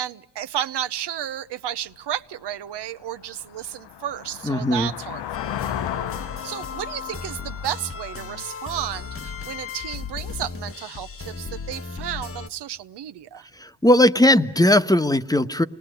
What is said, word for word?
And if I'm not sure if I should correct it right away or just listen first. So mm-hmm. that's hard for me. So what do you think is the best way to respond when a teen brings up mental health tips that they found on social media? Well, it can definitely feel tricky.